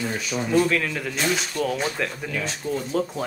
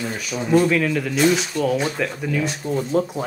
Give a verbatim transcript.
moving into the new school and what the, the new school would look like.